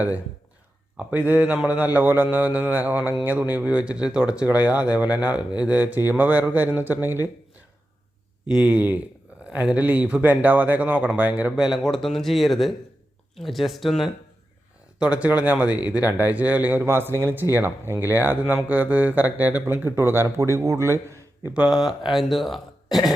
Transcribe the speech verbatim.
അതെ. അപ്പോൾ ഇത് നമ്മൾ നല്ലപോലെ ഒന്ന് ഒന്ന് ഉണങ്ങിയ തുണി ഉപയോഗിച്ചിട്ട് തുടച്ച് കളയുക. അതേപോലെ തന്നെ ഇത് ചെയ്യുമ്പോൾ വേറൊരു കാര്യം എന്ന് വെച്ചിട്ടുണ്ടെങ്കിൽ ഈ അതിൻ്റെ ലീഫ് ബെൻഡാവാതെയൊക്കെ നോക്കണം. ഭയങ്കര ബലം കൊടുത്തൊന്നും ചെയ്യരുത്, ജസ്റ്റ് ഒന്ന് തുടച്ച് കളഞ്ഞാൽ മതി. ഇത് രണ്ടാഴ്ച അല്ലെങ്കിൽ ഒരു മാസത്തിലെങ്കിലും ചെയ്യണം, എങ്കിലേ അത് നമുക്ക് അത് കറക്റ്റായിട്ട് എപ്പോഴും കിട്ടുള്ളൂ. കാരണം പൊടി കൂടുതൽ ഇപ്പോൾ എന്ത്